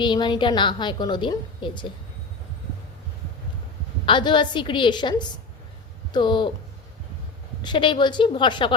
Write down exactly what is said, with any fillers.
বেইমানিটা না হয় কোনো দিন। এই যে আদিবাসী ক্রিয়েশনস, তো সেটাই বলছি, ভরসা